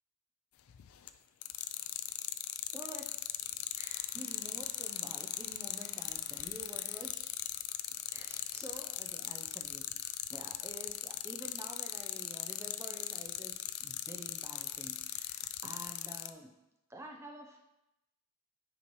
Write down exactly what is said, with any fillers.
Well, it's the most embarrassing moment I'll tell you what was. So, okay, I'll tell you. Yeah, is even now when I uh, remember it, I it is very embarrassing. And uh, I have a